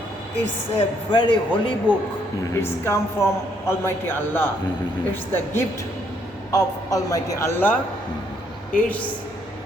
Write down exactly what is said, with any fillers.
It's a very holy book. Mm-hmm. It's come from Almighty Allah. Mm-hmm. It's the gift of Almighty Allah. Mm-hmm. It's